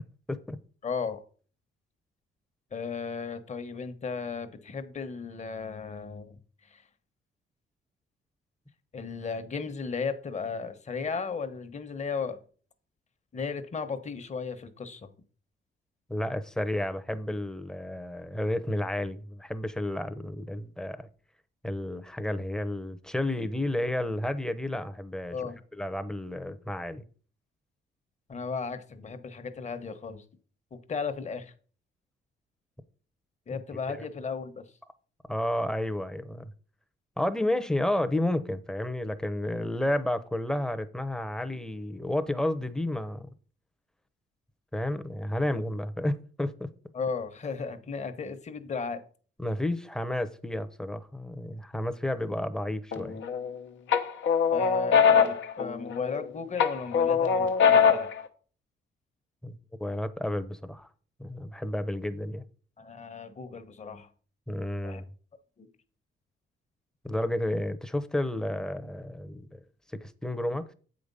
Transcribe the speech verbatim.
اه. آه، طيب انت بتحب ال الجيمز اللي هي بتبقى سريعة، ولا الجيمز اللي هي اللي هي رتمها بطيء شوية في القصة؟ لا، السريع. بحب ال- آه، الريتم العالي. ما بحبش ال- ال- ال- الحاجة اللي هي التشيلي دي، اللي هي الهادية دي. لا، ما بحبهاش. اه. بحب الألعاب اللي رتمها عالي. انا بقى عكسك، بحب الحاجات الهادية خالص وبتعلى في الاخر. هي بتبقى هادية في الاول بس. اه، ايوه، ايوه. اه، دي ماشي. اه، دي ممكن فاهمني، لكن اللعبة كلها رتمها عالي واطي قصدي، دي ما فاهم. هنام جنبها. اه. هتن- هتسيب الدراعات. مفيش حماس فيها بصراحة. حماس فيها بيبقى ضعيف شوية. آه طيب، آه موبايلات جوجل ولا موبايلات ابل بالنسبة لك؟ موبايلات ابل بصراحة. انا بحب ابل جدا يعني. انا جوجل بصراحة. بحب مم. جوجل. لدرجة إيه؟ انت شفت ال ال ستاشر برو ماكس؟